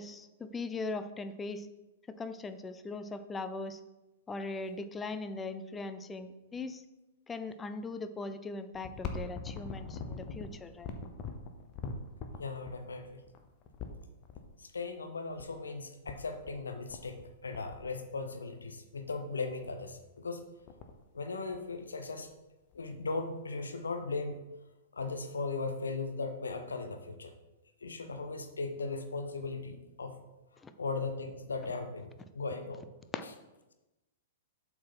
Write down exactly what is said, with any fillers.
superior often face circumstances, loss of lovers, or a decline in the influencing. These can undo the positive impact of their achievements in the future, right? Yeah, definitely. Staying humble also means accepting the mistake and uh, responsibilities without blaming others. Because whenever you feel success, you don't, you should not blame others for your failures that may occur in the future. You should always take the responsibility of what are the things that have been going on.